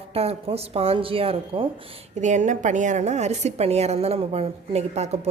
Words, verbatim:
சாஃப்டாக இருக்கும், ஸ்பாஞ்சியாக இருக்கும். இது என்ன பணியாரம்னா அரிசி பணியாரம் தான் நம்ம இன்றைக்கி பார்க்க போகிறோம்.